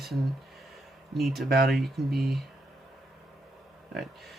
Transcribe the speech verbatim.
and neat about it. You can be right.